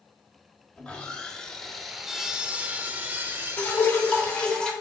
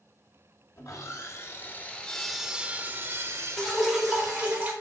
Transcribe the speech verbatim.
(no speech)